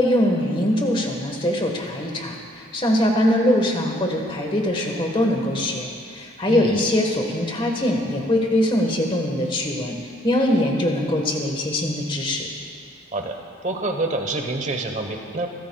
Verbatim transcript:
用语音助手呢随手查一查，上下班的路上或者排队的时候都能够学。还有一些锁屏插件也会推送一些动物的趣闻，瞄一眼就能够积累一些新的知识。好的，播客和短视频确实方便，那